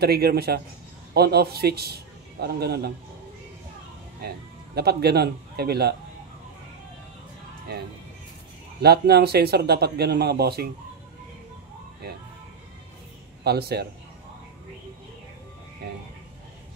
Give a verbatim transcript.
trigger mo siya, on off switch, parang gano'n lang. Ayan. Dapat gano'n, kabila. Ayan. Lahat ng sensor dapat gano'n mga bossing. Ayan. Pulser. Ayan.